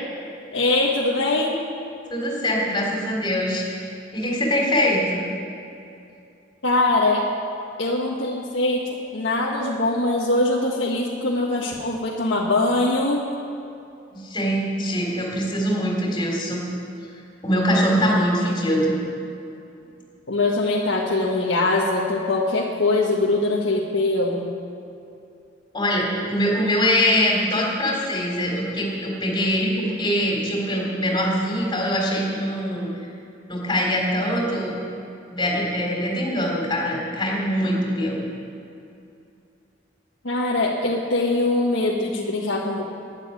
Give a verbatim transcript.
Ei, tudo bem? Tudo certo, graças a Deus. E o que que você tem feito? Cara, eu não tenho feito nada de bom, mas hoje eu tô feliz porque o meu cachorro foi tomar banho. Gente, eu preciso muito disso. O meu cachorro tá muito fedido. O meu também tá, que ele é um Lhasa, então qualquer coisa gruda naquele pelo. Olha, o meu, o meu é Dog francês. Eu, fiquei- eu peguei ele porque tinha um pelo menorzinho e tal. Eu achei que não, não caía tanto. Deve, é, ele tem engano, cara. Cai muito pelo. Cara, eu tenho medo de brincar com